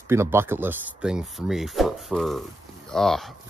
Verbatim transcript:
It's been a bucket list thing for me for, for, ah, uh,